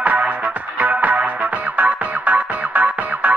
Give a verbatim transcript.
(no speech)